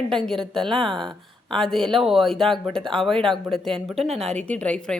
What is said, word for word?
ಹಂಗಿರುತ್ತಲ್ಲ ಅದು ಎಲ್ಲ ಇದಾಗ್ಬಿಡುತ್ತೆ, ಅವಾಯ್ಡ್ ಆಗಿಬಿಡುತ್ತೆ ಅಂದ್ಬಿಟ್ಟು ನಾನು ಆ ರೀತಿ ಡ್ರೈ ಫ್ರೈ